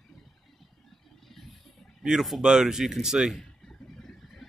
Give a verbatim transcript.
Beautiful boat, as you can see.